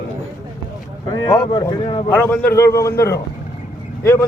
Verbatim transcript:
પંદરસો રૂપિયા પંદરસો એ